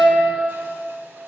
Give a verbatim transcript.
(no speech)